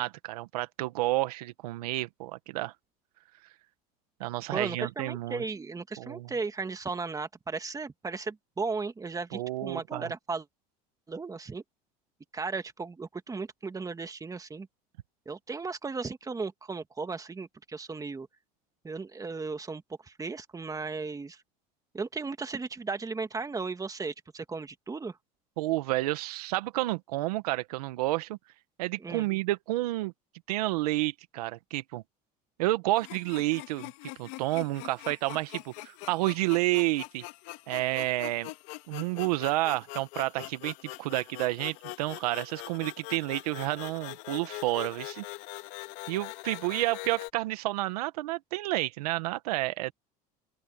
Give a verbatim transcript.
cara, é um prato que eu gosto de comer, pô, aqui da, da nossa Pô, eu nunca região tem muito. experimentei, eu nunca Pô, experimentei carne de sol na nata. Parece ser, parece ser bom, hein? Eu já vi, tipo, pô, uma cara. galera falando assim. E, cara, tipo, eu, eu curto muito comida nordestina, assim. Eu tenho umas coisas assim que eu não, que eu não como, assim, porque eu sou meio. Eu, eu sou um pouco fresco, mas. Eu não tenho muita seletividade alimentar, não. E você? Tipo, você come de tudo? Pô, velho, eu- sabe o que eu não como, cara, que eu não gosto? É de Hum. comida com que tenha leite, cara. Tipo, eu gosto de leite, eu, tipo, eu tomo um café e tal, mas tipo, arroz de leite, é, munguzá, que é um prato aqui bem típico daqui da gente. Então, cara, essas comidas que tem leite eu já não pulo fora, viu? E o tipo, e a pior que carne de sol na nata, né? Tem leite, né? A nata é, é